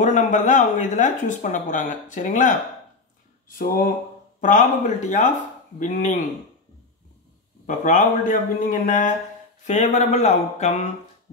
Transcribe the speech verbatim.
ஒரு நம்பர் தான் அவங்க இதில் சூஸ் பண்ண போகிறாங்க. சரிங்களா? ஸோ ப்ராபபிலிட்டி ஆஃப் வின்னிங், இப்போ ப்ராபபிலிட்டி ஆஃப் வின்னிங் என்ன? Favourable outcome